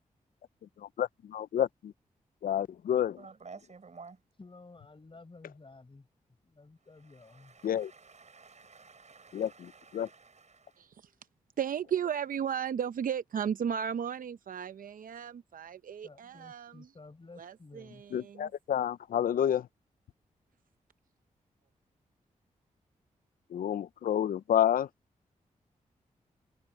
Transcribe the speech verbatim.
God bless you. God bless you. God is good. God bless everyone. Hello, I love everybody. Love, love y'all. Yeah. Bless you. Bless you. Thank you, everyone. Don't forget, come tomorrow morning, five a.m., five a.m. God bless you. Blessings. Good time. Hallelujah. The room will close in five.